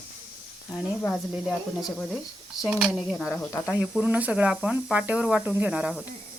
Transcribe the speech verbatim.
आणि भाजलेले आपण याच्यामध्ये शेंगदाणे घेणार आहोत. आता हे पूर्ण सगळं आपण पाट्यावर वाटून घेणार आहोत.